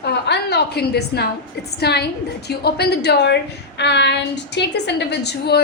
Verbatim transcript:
uh, unlocking this now. It's time that you open the door and take this individual